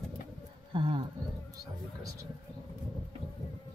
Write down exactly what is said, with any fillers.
हाँ सारी कस्ट